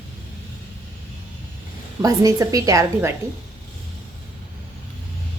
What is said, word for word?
भाजणीचं पीठ आहे अर्धी वाटी,